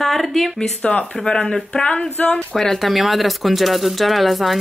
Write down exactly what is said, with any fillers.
tardi, mi sto preparando il pranzo. Qua in realtà mia madre ha scongelato già la lasagna